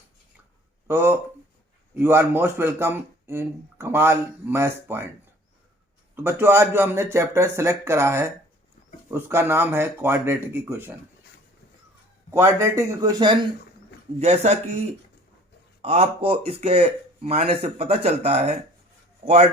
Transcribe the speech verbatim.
तो you are most welcome in कमाल maths point. तो बच्चों आज जो हमने चैप्टर सेलेक्ट करा है उसका नाम है क्वाड्रेटिक इक्वेशन। क्वाड्रेटिक इक्वेशन जैसा कि आपको इसके मायने से पता चलता है, क्वाड